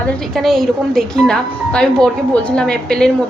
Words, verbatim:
আমাদের এখানে এইরকম দেখি না। তো আমি বরকে বলছিলাম অ্যাপেলের মতো